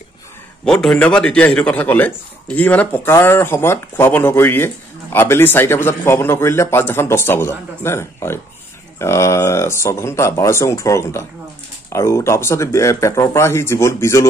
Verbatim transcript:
বহুত ধন্যবাদ এতিয়া হেতু কথা কলে হি মানে পকাৰ সময়ত খোৱা বন্ধ কৰি দিয়ে আবেলি চাৰিটা বজাত খোৱা বন্ধ কৰিলে পাঁচটাখন দহটা বজাত নাই হয় ছয় ঘণ্টা বাৰ ওঠৰ ঘণ্টা আৰু তাৰপিছত পেটৰ পৰা হি জীৱ বিজল